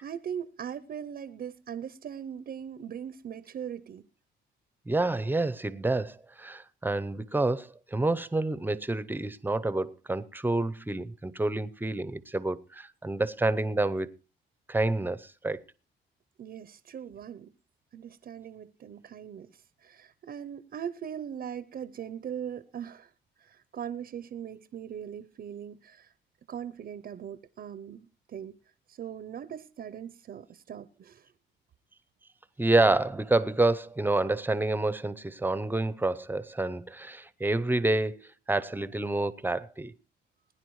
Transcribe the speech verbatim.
I think I feel like this understanding brings maturity. Yeah, yes, it does. And because emotional maturity is not about control feeling, controlling feeling, it's about understanding them with kindness, right? Yes, true one. Understanding with them kindness. And I feel like a gentle uh, conversation makes me really feeling confident about um thing. So not a sudden so- stop. Yeah, because because you know understanding emotions is ongoing process and every day adds a little more clarity.